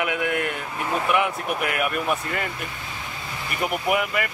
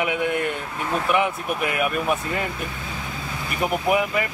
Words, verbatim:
de ningún tránsito, que había un accidente. Y como pueden ver,